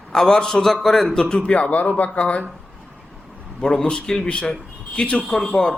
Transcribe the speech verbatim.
আবার সোজা করেন তো টুপি আবারও বাঁকা হয়, বড় মুশকিল বিষয়। কিছুক্ষণ পর